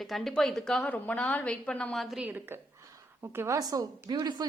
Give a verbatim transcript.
கண்டிப்பாக இதுக்காக ரொம்ப நாள் வெயிட் பண்ண மாதிரி இருக்குது. ஓகேவா? So beautiful